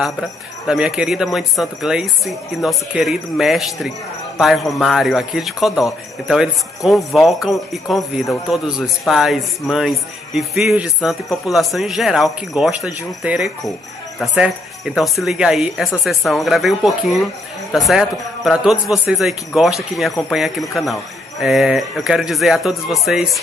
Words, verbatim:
Bárbara, da minha querida mãe de santo Gleice e nosso querido mestre Pai Romário aqui de Codó. Então eles convocam e convidam todos os pais, mães e filhos de santo e população em geral que gosta de um terecô, tá certo? Então se liga aí, essa sessão eu gravei um pouquinho, tá certo? Para todos vocês aí que gostam, que me acompanham aqui no canal. É, eu quero dizer a todos vocês